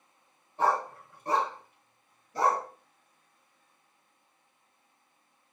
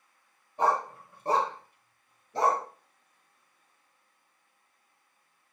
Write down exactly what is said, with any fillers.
(no speech)